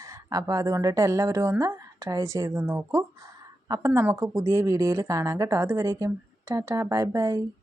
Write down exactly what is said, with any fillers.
അപ്പോൾ അതുകൊണ്ടിട്ട് എല്ലാവരും ഒന്ന് ട്രൈ ചെയ്ത് നോക്കൂ. അപ്പം നമുക്ക് പുതിയ വീഡിയോയിൽ കാണാം കേട്ടോ. അതുവരേക്കും ടാറ്റാ ബൈ ബൈ.